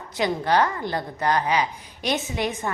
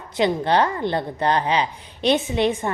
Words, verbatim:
ਚੰਗਾ ਲੱਗਦਾ ਹੈ। ਇਸ ਲਈ